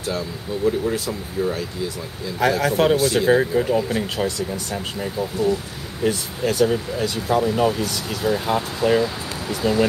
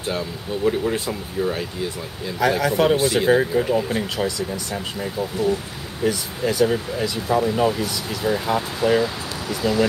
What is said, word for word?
Um, what, what are some of your ideas like? In, like I, I thought it was a very good ideas? opening choice against Sam Schmeichel, who mm-hmm. is, as every as you probably know, he's he's a very hot player. He's been winning.